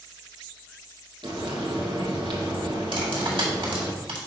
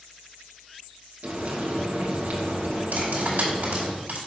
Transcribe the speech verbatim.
(no speech)